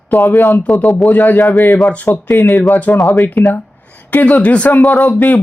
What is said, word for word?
তবে অন্তত বোঝা যাবে এবার সত্যিই নির্বাচন হবে কিনা। কিন্তু ডিসেম্বর অবধি